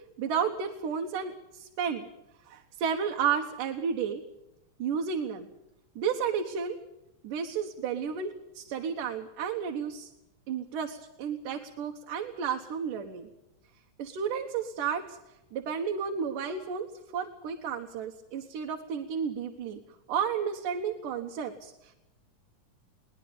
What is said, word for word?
without their phones and spend several hours every day using them. This addiction wastes valuable study time and reduces interest in textbooks and classroom learning. Students start depending on mobile phones for quick answers instead of thinking deeply or understanding concepts.